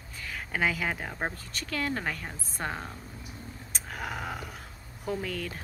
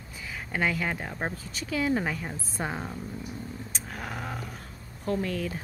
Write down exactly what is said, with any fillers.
And I had uh, barbecue chicken, and I had some uh, homemade